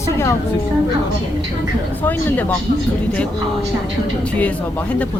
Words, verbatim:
신기하고 서 있는데 막 들이대고 뒤에서 막 핸드폰